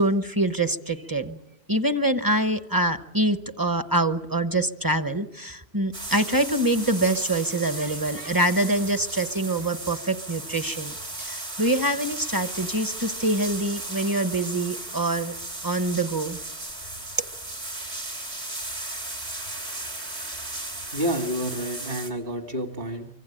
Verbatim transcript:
don't feel restricted. Even when I uh, eat or out or just travel, mm, I try to make the best choices available rather than just stressing over perfect nutrition. Do you have any strategies to stay healthy when you are busy or on the go? Yeah, you are right, and I got your point.